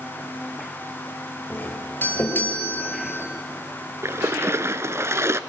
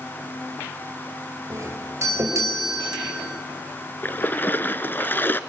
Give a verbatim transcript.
(no speech)